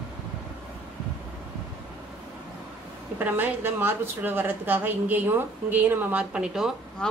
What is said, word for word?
இப்போ நம்ம இதில் மார்பிள் ஷோல்டர் வர்றதுக்காக இங்கேயும் இங்கேயும் நம்ம மார்க் பண்ணிட்டோம்.